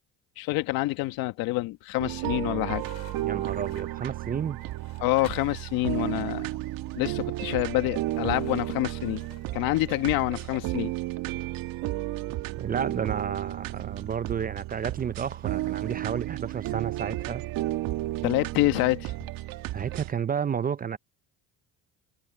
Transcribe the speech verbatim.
مش فاكر كان عندي كام سنة، تقريبا خمس سنين ولا حاجة. يا نهار ابيض، خمس سنين! اه خمس سنين، وانا لسه كنت شا- بادئ العاب وانا في خمس سنين. كان عندي تجميع وانا في خمس سنين. لا ده انا برضو يعني جات لي متاخر، أنا كان عندي حوالي حداشر سنه ساعتها. انت لعبت ايه ساعتها؟ ساعتها كان بقى الموضوع كان